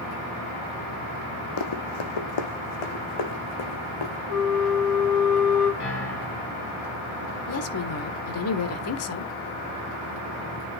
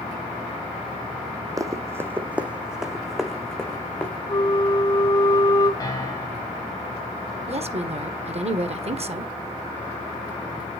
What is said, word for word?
Yes, my lord. At any rate, I think so.